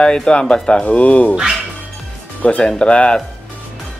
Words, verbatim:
Itu ampas tahu, konsentrat,